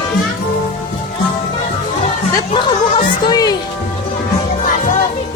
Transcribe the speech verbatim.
Dep, nakabukas to eh.